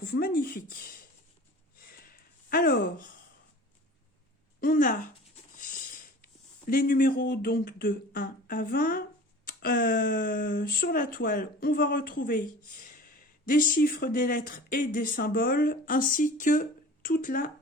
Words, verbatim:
Magnifique. Alors, on a les numéros donc de un à vingt. Euh, sur la toile, on va retrouver des chiffres, des lettres et des symboles, ainsi que toute la